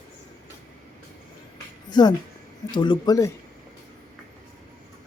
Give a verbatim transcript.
Saan? Tulog pala eh.